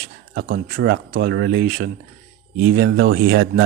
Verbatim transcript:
a contractual relation, even though he had not